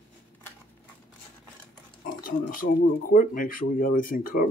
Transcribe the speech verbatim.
I'll turn this over real quick, make sure we got everything covered.